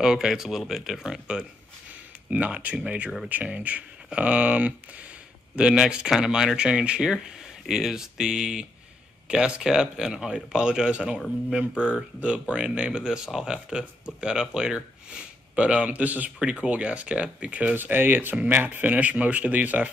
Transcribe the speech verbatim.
okay, it's a little bit different, but not too major of a change. Um, the next kind of minor change here is the gas cap, and I apologize, I don't remember the brand name of this. I'll have to look that up later. But um, this is a pretty cool gas cap because A, it's a matte finish. Most of these I've